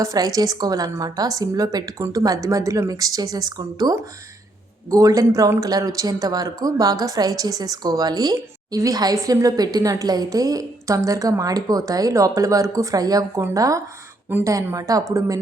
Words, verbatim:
Fry చేసుకోవాలన్నమాట. సిమ్లో పెట్టుకుంటూ మధ్య మధ్యలో మిక్స్ చేసేసుకుంటూ గోల్డెన్ బ్రౌన్ కలర్ వచ్చేంత వరకు బాగా ఫ్రై చేసేసుకోవాలి. ఇవి హై ఫ్లేమ్లో పెట్టినట్లయితే తొందరగా మాడిపోతాయి, లోపల వరకు ఫ్రై అవ్వకుండా ఉంటాయన్నమాట. అప్పుడు